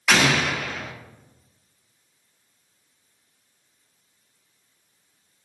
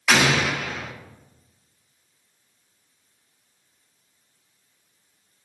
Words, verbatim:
(no speech)